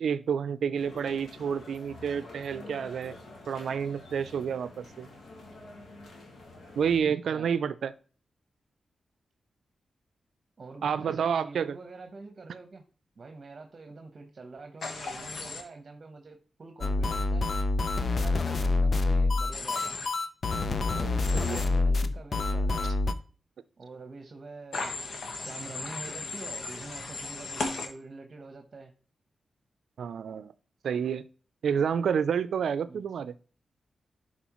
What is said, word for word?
एक दो घंटे के लिए पढ़ाई छोड़ दी, नीचे टहल के आ गए, थोड़ा माइंड फ्रेश हो गया वापस से। वही है, करना ही पड़ता है। और आप कुछ बताओ, जैसे आप क्या यूट्यूब कर। वगैरह पे भी कर रहे हो क्या? भाई मेरा तो एकदम फिट चल रहा है, क्योंकि एग्जाम भी हो गया। एग्जाम पे मुझे फुल कॉन्फिडेंस है कि मेरा रिजल्ट एकदम से बढ़िया जाएगा। तो रिजल्ट का वेट कर रहा हूँ। और अभी सुबह शाम रनिंग हो जाती है, इसमें आपका किसी का कुछ इंटरव्यू रिलेटेड हो जाता है। हाँ, सही है। एग्जाम का रिजल्ट कब आएगा फिर तुम्हारे?